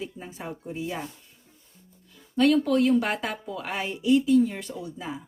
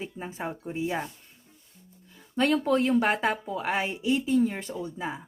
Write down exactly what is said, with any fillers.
tactic ng South Korea. Ngayon po yung bata po ay eighteen years old na.